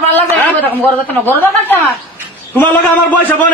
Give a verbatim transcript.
তোমার লগে আমার বয়স